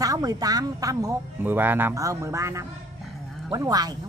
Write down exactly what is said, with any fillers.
sáu mươi tám, tám mươi mốt. mười ba năm. Ờ mười ba năm. Quánh hoài.